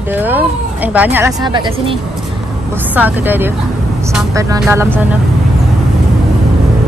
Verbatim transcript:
Ada, eh banyaklah sahabat kat sini. Besar kedai dia sampai dalam sana.